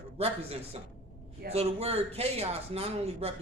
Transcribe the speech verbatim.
represents something. Yeah. So the word chaos not only represents